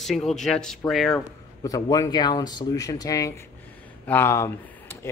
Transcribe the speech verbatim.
single jet sprayer with a one gallon solution tank. Um,